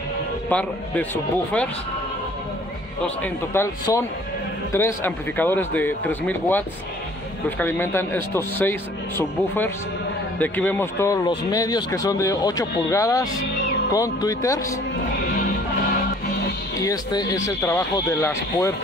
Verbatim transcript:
par de subwoofers. Entonces en total son tres amplificadores de tres mil watts los que alimentan estos seis subwoofers. Y aquí vemos todos los medios que son de ocho pulgadas con tweeters. Y este es el trabajo de las puertas.